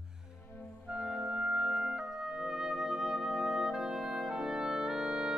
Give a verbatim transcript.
(no speech)